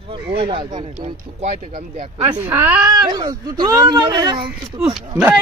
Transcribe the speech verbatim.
ওই না তুই কয় টাকা আমি দেখ